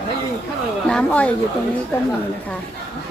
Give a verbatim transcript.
น้ำอ้อยอยู่ตรงนี้ก็มีนะคะ